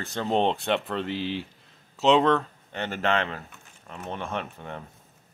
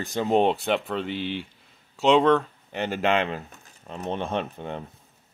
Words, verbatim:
symbol except for the clover and the diamond. I'm on the hunt for them.